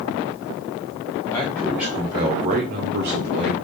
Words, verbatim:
Activities compel great numbers of late